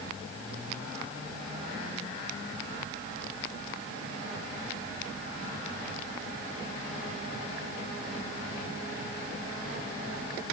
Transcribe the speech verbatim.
(no speech)